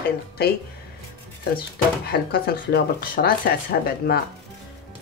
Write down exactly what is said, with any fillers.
كنقي تنشدوه بحال هكا تنخليوه بالقشره تاعتها بعد ما